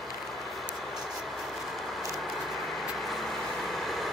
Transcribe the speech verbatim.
(no speech)